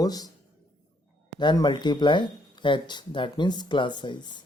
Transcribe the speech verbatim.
then multiply H, that means class size.